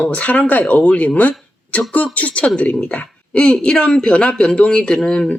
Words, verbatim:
사람과의 어울림은 적극 추천드립니다. 이런 변화 변동이 드는